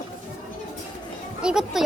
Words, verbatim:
이것도